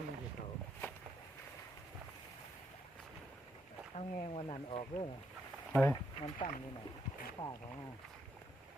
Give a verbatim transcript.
นี่คือเขาเอาแงงวันนั้นออกด้วยมันตั้มนี่หน่อยข้าเขามา